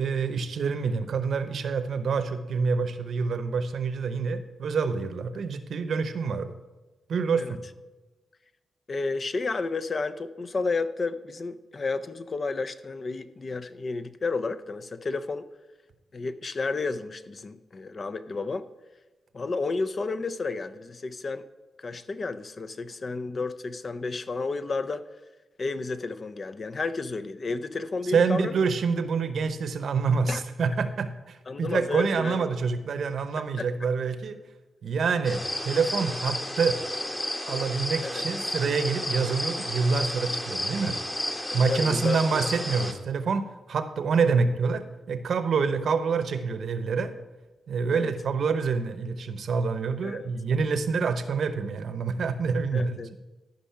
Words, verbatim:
e, işçilerin mi diyeyim, kadınların iş hayatına daha çok girmeye başladığı yılların başlangıcı da yine Özal'lı yıllarda ciddi bir dönüşüm vardı. Buyur dostum. Evet. Ee, şey abi mesela hani toplumsal hayatta bizim hayatımızı kolaylaştıran ve diğer yenilikler olarak da mesela telefon e, yetmişlerde yazılmıştı bizim e, rahmetli babam. Valla on yıl sonra bile sıra geldi. Bize seksen kaçta geldi sıra? seksen dört seksen beş falan o yıllarda evimize telefon geldi. Yani herkes öyleydi. Evde telefon değil. Sen bir dur şimdi bunu genç nesil anlamaz. Bir dakika konuyu anlamadı çocuklar yani anlamayacaklar belki. Yani telefon hattı alabilmek için sıraya girip yazılıp yıllar sonra çıkıyor değil mi? Makinasından bahsetmiyoruz. Telefon hattı o ne demek diyorlar. E, kablo ile kablolar çekiliyordu evlere. E, öyle kablolar üzerinden iletişim sağlanıyordu. Evet. Yeni nesillere açıklama yapıyorum yani anlayabilmeleri için.